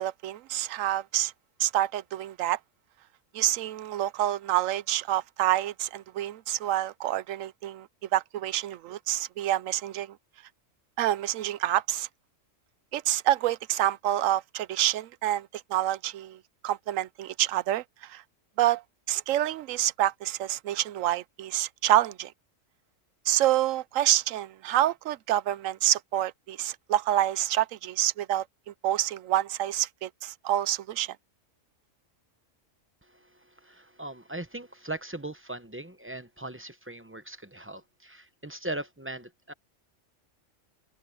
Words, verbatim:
Philippines have s- started doing that, using local knowledge of tides and winds while coordinating evacuation routes via messaging uh, messaging apps. It's a great example of tradition and technology complementing each other, but scaling these practices nationwide is challenging. So, question: how could governments support these localized strategies without imposing one size fits all solution? Um, I think flexible funding and policy frameworks could help. Instead of mandat-